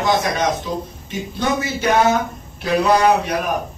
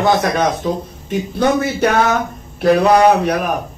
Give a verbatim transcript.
सगळा असतो. तिथनं मी त्या केळवा याला